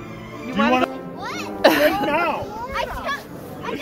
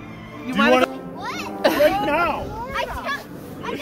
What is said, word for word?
You, you want to? What? Right now. I